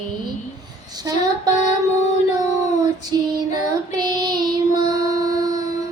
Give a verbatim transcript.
శాపమునోచిన ప్రేమ